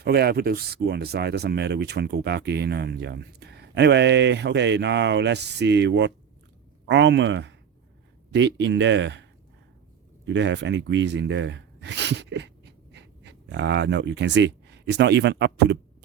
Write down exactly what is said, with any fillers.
Okay, I put the screw on the side. Doesn't matter which one go back in. Um, yeah. Anyway, okay, now let's see what armor did in there. Do they have any grease in there? Ah, uh, no, you can see it's not even up to the